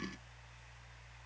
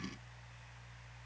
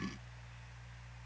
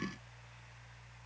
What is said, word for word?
(no speech)